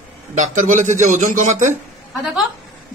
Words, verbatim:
Doctor বলেছে যে ওজন কমাতে। দেখো